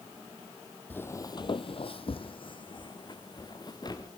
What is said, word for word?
(no speech)